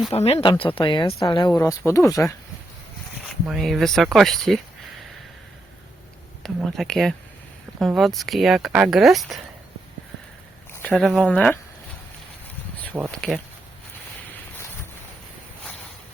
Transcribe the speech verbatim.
Nie pamiętam, co to jest, ale urosło duże. Mojej wysokości. To ma takie owocki jak agrest. Czerwone. Słodkie.